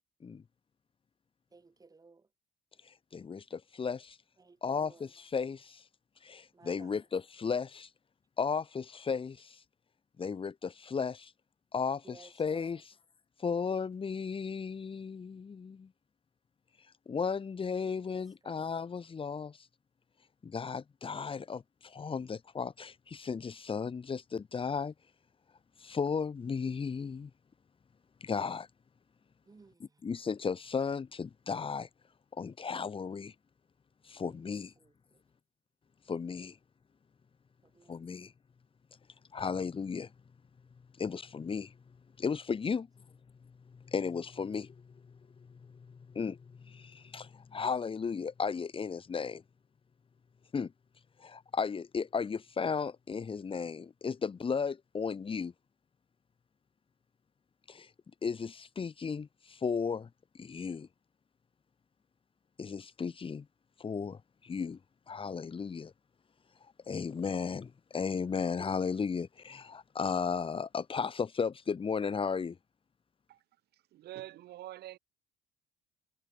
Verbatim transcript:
Mm. Thank you, Lord. They ripped the flesh Thank off you, his face. My they God. ripped the flesh off his face. They ripped the flesh off yes, his face God. for me. One day when I was lost, God died upon the cross. He sent his son just to die for me. God, mm. you sent your son to die on Calvary for me. For me. For me. Hallelujah. It was for me. It was for you. And it was for me. Mm. Hallelujah. Are you in his name? Hmm. Are you are you found in his name? Is the blood on you? Is it speaking for you? Is it speaking for you? Hallelujah. Amen. Amen. Hallelujah. Uh, Apostle Phelps, good morning. How are you? Good morning.